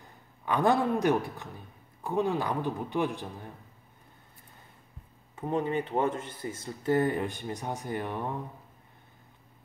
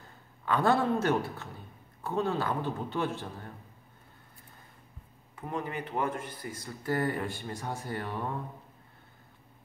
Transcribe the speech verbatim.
안 하는데 어떡하니? 그거는 아무도 못 도와주잖아요. 부모님이 도와주실 수 있을 때 열심히 사세요.